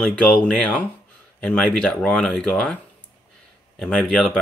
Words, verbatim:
goal now, and maybe that rhino guy, and maybe the other